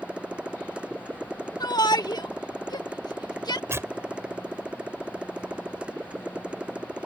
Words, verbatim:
Who are you? Get...